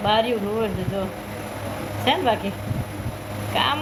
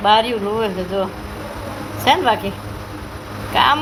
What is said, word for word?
બાર્યું રોવે છે જો છે ને બાકી કામ